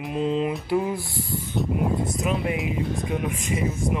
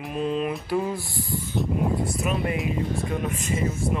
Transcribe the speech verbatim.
muitos, muitos trombeiros que eu não sei os nomes.